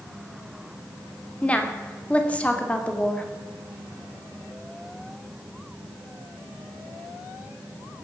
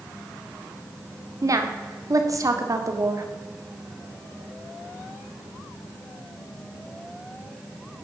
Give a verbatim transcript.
Now, let's talk about the war.